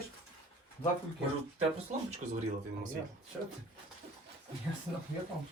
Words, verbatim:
Два кульки. Може, у тебе просто лампочка згоріла, ти не мусив? Що ти? Я сюди, я лампочку.